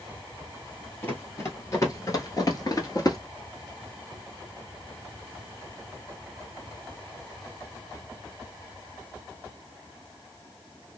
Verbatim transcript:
(no speech)